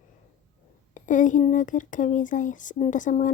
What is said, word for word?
ይህን ነገር ከቤዛ እንደሰማሁ